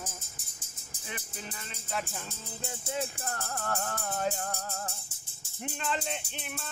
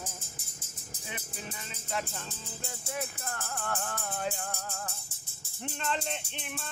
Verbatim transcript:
पिनन का ढंग दिखाया, नाले ईमान